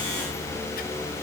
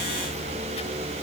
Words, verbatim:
(no speech)